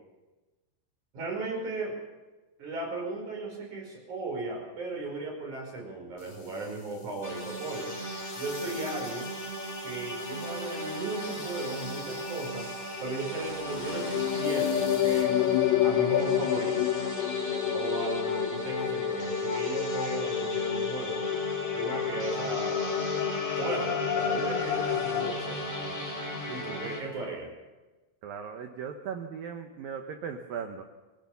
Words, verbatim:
Realmente, la pregunta yo sé que es obvia, pero yo voy a por la segunda, de jugar en mi juego favorito. Porque yo soy algo que yo puedo en muchos juegos, muchas cosas, pero yo sé que como yo entiendo que a mi juego favorito, o a lo que me gusta en ese juego, que yo no voy a hacer un juego, una que ¿qué tú harías? Claro, yo también me lo estoy pensando.